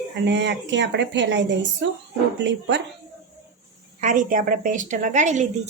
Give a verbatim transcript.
અને આખી આપણે ફેલાઈ દઈશું રોટલી ઉપર. આ રીતે આપણે પેસ્ટ લગાડી લીધી